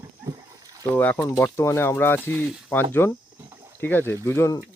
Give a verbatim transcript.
তো এখন বর্তমানে আমরা আছি পাঁচজন, ঠিক আছে। দুজন